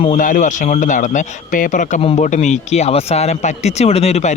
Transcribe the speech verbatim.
മൂന്നാല് വർഷം കൊണ്ട് നടന്ന് പേപ്പറൊക്കെ മുമ്പോട്ട് നീക്കി അവസാനം പറ്റിച്ചു വിടുന്ന ഒരു